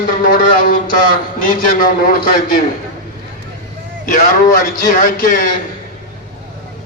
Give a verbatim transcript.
ನೋಡಾದಂತ ನೀತಿಯನ್ನು ನೋಡ್ತಾ ಇದ್ದೀವಿ. ಯಾರು ಅರ್ಜಿ ಹಾಕಿ